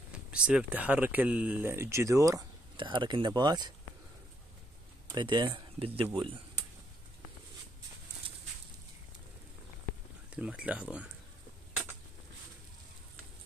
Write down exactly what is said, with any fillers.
بسبب تحرك الجذور، تحرك النبات، بدأ بالذبول مثل ما تلاحظون.